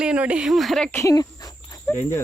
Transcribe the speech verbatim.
ಹಾಕ್ತೀವಿ ನೋಡಿ ಮರಕ್ಕೆ ಹಿಂಗೆ